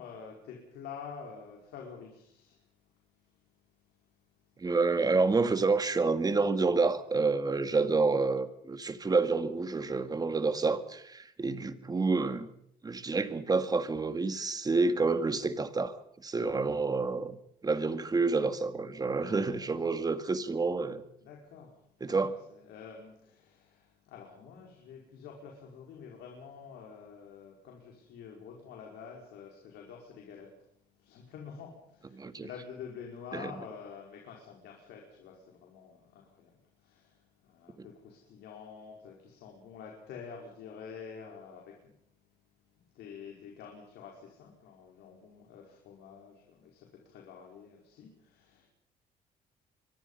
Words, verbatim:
Euh, tes plats euh, favoris. Euh, alors moi, il faut savoir que je suis un énorme viandard. Euh, j'adore euh, surtout la viande rouge. Je, vraiment, j'adore ça. Et du coup, euh, je dirais que mon plat favori, c'est quand même le steak tartare. C'est vraiment euh, la viande crue. J'adore ça. Ouais. Je- J'en mange très souvent. Et, D'accord. et Ouais, toi? c'est- euh, alors moi, j'ai plusieurs plats favoris, mais vraiment, euh, comme je suis euh, breton à la base, euh, ce que j'adore, c'est les galettes, tout simplement. Ok. Pâte de blé noir, euh, mais quand elles sont bien faites, tu vois, c'est vraiment euh, incroyable. Un peu croustillantes, qui sentent bon la terre, je dirais, euh, avec des, des garnitures assez simples, hein, jambon, œuf, fromage, mais ça peut être très varié aussi.